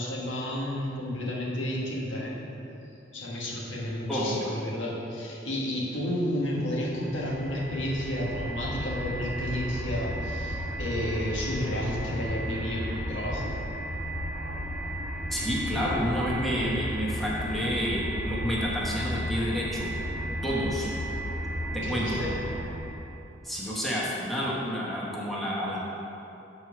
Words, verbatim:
Spider-Man completamente distinta, ¿eh? O sea, me sorprende Oh, muchísimo, de verdad. Y, y tú me podrías contar alguna experiencia traumática o alguna experiencia eh, surrealista que hayas vivido en un trabajo. sí, claro, una vez me, me- me fracturé los metatarsianos del pie derecho, todos, te ¿Qué cuento. dices? Sí, o sea, fue una locura, como a la, a las